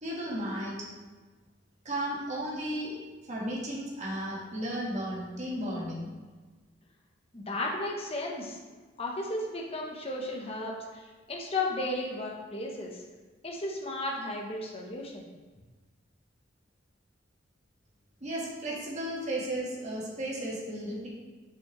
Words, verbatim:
People might come only for meetings and learn bond, team bonding. That makes sense. Offices become social hubs instead of daily workplaces. It's a smart hybrid solution. Yes, flexible faces, uh, spaces will